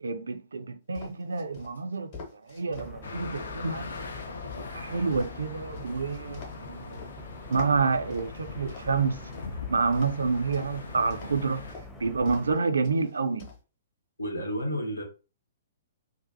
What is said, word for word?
بت... بتلاقي كده المناظر الطبيعية لما حلوة كده، مع شكل الشمس، مع مثلا وهي عايشة على الخضرة، بيبقى منظرها جميل قوي. والالوان وال